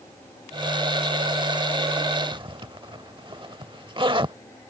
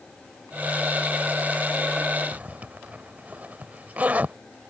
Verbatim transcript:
(no speech)